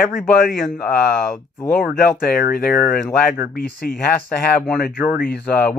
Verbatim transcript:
Everybody in uh, the lower Delta area there in Lagard, B C has to have one of Jordy's uh,